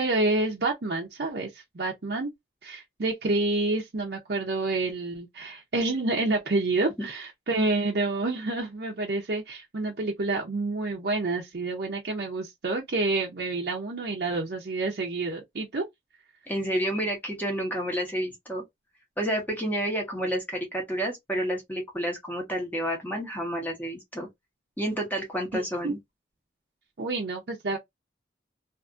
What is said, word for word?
es Batman, ¿sabes? Batman de Chris, no me acuerdo el, el, el apellido, pero me parece una película muy buena, así de buena que me gustó, que me vi la uno y la dos así de seguido. ¿Y tú? En serio, mira que yo nunca me las he visto. O sea, de pequeña veía como las caricaturas, pero las películas como tal de Batman jamás las he visto. ¿Y en total cuántas Sí. son? Uy, no, pues la